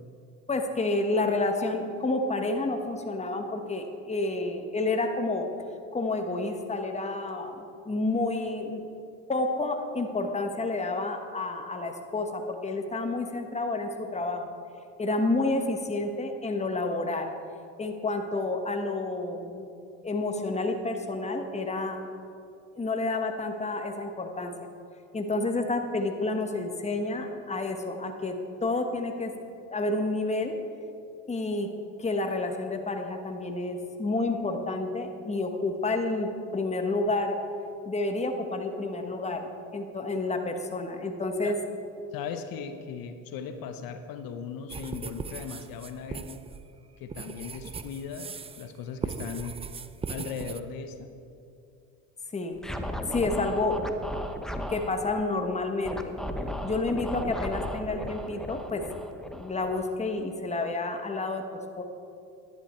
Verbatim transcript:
pues que la relación como pareja no funcionaba porque eh, él era como, como egoísta, él era muy poco importancia le daba a, a la esposa porque él estaba muy centrado en su trabajo, era muy eficiente en lo laboral, en cuanto a lo emocional y personal era, no le daba tanta esa importancia. Y entonces esta película nos enseña a eso, a que todo tiene que haber un nivel y que la relación de pareja también es muy importante y ocupa el primer lugar, debería ocupar el primer lugar en, en la persona. Entonces, sabes que, que suele pasar cuando uno se involucra demasiado en algo que también descuida las cosas que están alrededor de esta. Sí, sí, es algo que pasa normalmente. Yo lo invito a que apenas tenga el tiempito, pues la busque y, y se la vea al lado de tu esposo.